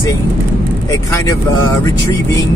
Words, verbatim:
It kind of uh, retrieving